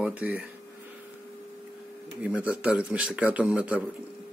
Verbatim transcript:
ότι η μετα... τα ρυθμιστικά των μετα...